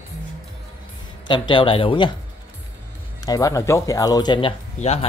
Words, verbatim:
Tem treo đầy đủ nha. Hay bác nào chốt thì alo cho em nha. Giá